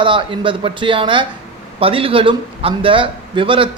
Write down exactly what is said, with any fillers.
என்பது பற்றியான பதில்களும் அந்த விவரத்தில்